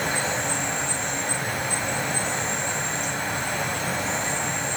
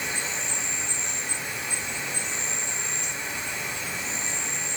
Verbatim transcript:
(no speech)